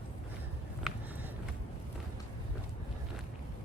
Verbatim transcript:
(no speech)